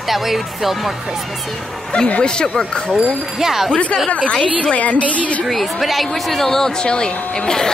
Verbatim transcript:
That way it would feel more Christmassy. You wish it were cold? Yeah. What is that about Iceland? eighty degrees, but I wish it was a little chilly. It was